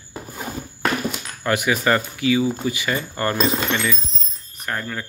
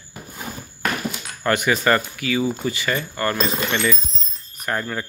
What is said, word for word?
और इसके साथ क्यू कुछ है और मैं इसको पहले साइड में रख